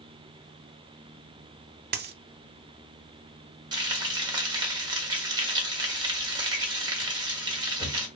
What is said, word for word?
(no speech)